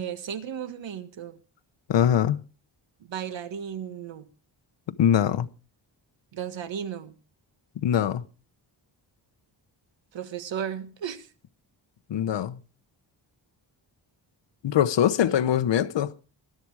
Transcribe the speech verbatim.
É sempre em movimento. Aham. Bailarino. Não. Dançarino. Não. Professor. Não. O professor sempre tá em movimento?